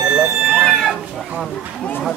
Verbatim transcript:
waxaan